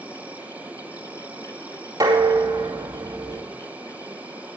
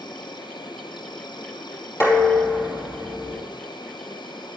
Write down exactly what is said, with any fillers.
(no speech)